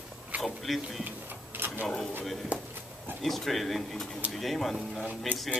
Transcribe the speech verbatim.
completely, you know, uh, interested in, in, in the game and, and mixing